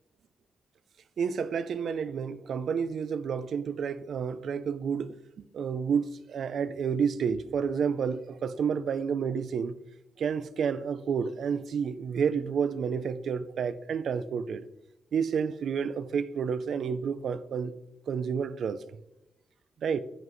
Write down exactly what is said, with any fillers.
In supply chain management, companies use a blockchain to track uh, track a good uh, goods a- at every stage. For example, a customer buying a medicine can scan a code and see where it was manufactured, packed, and transported. This helps prevent uh, fake products and improve con- con- consumer trust. Right?